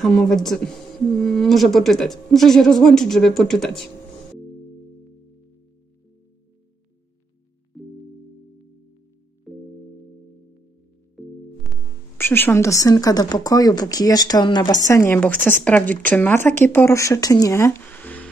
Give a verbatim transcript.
hamować. Muszę poczytać. Muszę się rozłączyć, żeby poczytać. Przyszłam do synka do pokoju, póki jeszcze on na basenie, bo chcę sprawdzić, czy ma takie porosze, czy nie.